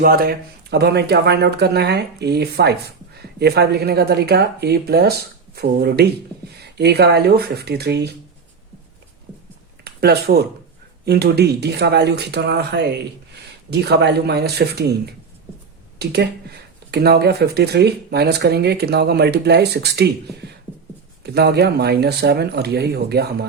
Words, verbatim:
बात है। अब हमें क्या फाइंड आउट करना है, ए फाइव। ए फाइव लिखने का तरीका ए प्लस फोर डी। ए का value fifty three plus four into D. D का वैल्यू कितना है, डी का वैल्यू माइनस फिफ्टीन। ठीक है, तो कितना हो गया, फिफ्टी थ्री माइनस करेंगे कितना होगा, मल्टीप्लाई सिक्सटी, कितना हो गया माइनस सेवन, और यही हो गया हमारा